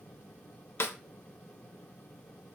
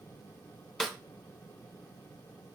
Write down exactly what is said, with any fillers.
(no speech)